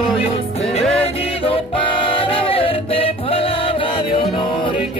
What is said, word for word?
He venido para verte, palabra de honor.